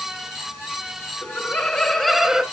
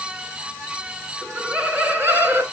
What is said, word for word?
(no speech)